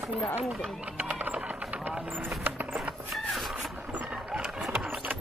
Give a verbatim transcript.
Tandaan din.